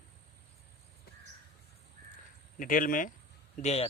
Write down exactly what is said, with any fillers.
Detail में दिया जाता है।